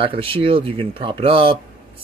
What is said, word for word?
Back of the shield, you can prop it up,